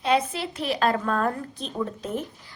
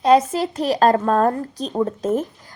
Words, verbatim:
ऐसे थे अरमान कि उड़ते